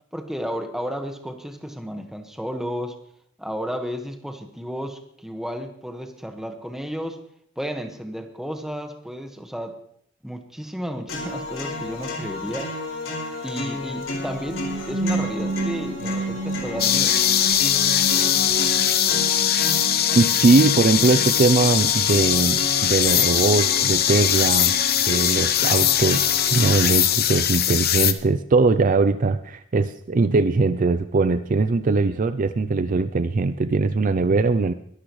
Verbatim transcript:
porque ahora, ahora ves coches que se manejan solos, ahora ves dispositivos que igual puedes charlar con ellos, pueden encender cosas, puedes, o sea, muchísimas, muchísimas cosas que yo no creería. Y, y- y también es una realidad que de repente hasta da miedo. Sí, por ejemplo, este tema de, de los robots, de Tesla, de los autos no eléctricos, inteligentes, todo ya ahorita es inteligente, se supone. Tienes un televisor, ya es un televisor inteligente. Tienes una nevera, una